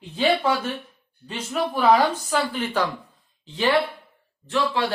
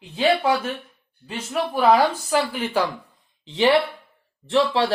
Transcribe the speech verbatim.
ये पद विष्णु पुराणम संकलितम, ये जो पद